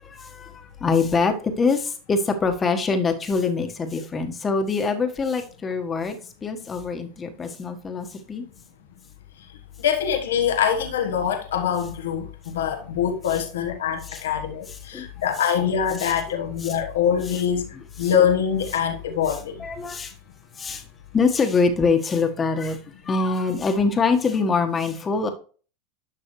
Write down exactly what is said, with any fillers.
I bet it is. It's a profession that truly makes a difference. So, do you ever feel like your work spills over into your personal philosophy? Definitely, I think a lot about growth, but both personal and academic. The idea that uh, we are always learning and evolving. That's a great way to look at it. And I've been trying to be more mindful